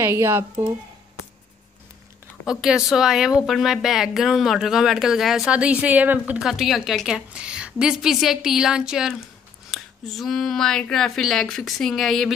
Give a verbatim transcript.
आएगी आपको। Okay so I have open my background model combat का लगाया। साथ ही से ये मैं आपको दिखाती हूँ क्या क्या है। दिस पीसी एक T launcher, zoom, Minecraft, lag fixing है, ये भी